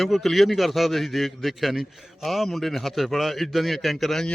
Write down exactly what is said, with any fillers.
ਕੋਈ ਕਲੀਅਰ ਨਹੀਂ ਕਰ ਸਕਦੇ, ਅਸੀਂ ਦੇਖ ਦੇਖਿਆ ਨਹੀਂ। ਆਹ ਮੁੰਡੇ ਨੇ ਹੱਥ 'ਚ ਫੜਾ ਇੱਦਾਂ ਦੀਆਂ ਕੈਂਕਰਾਂ